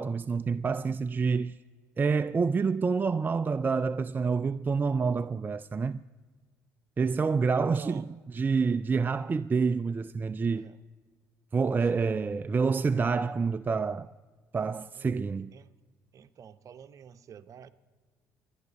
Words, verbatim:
talvez não tem paciência de é, ouvir o tom normal da, da, da pessoa, né? Ouvir o tom normal da conversa, né? Esse é o grau de, Não. de, de rapidez, vamos dizer assim, né? De É. vo- é, é, velocidade que o mundo está tá tá En- seguindo. en- Então, falando em ansiedade.